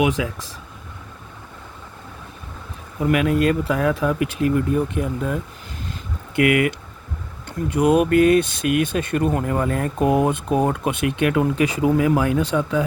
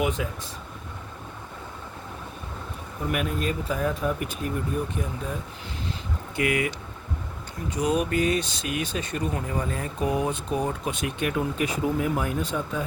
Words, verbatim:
cos x। और मैंने ये बताया था पिछली वीडियो के अंदर कि जो भी सी से शुरू होने वाले हैं कोस, कोट, कोसिकेट, उनके शुरू में माइनस आता है।